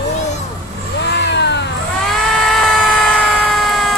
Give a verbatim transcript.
(no speech)